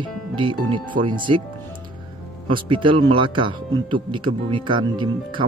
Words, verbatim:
di unit forensik Hospital Melaka untuk dikebumikan di